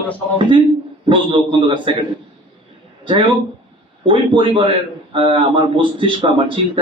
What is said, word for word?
সভাপতি, ফজলুল খন্দকার সেক্রেটারি। যাই হোক, ওই পরিবারের আমার মস্তিষ্ক, আমার চিন্তা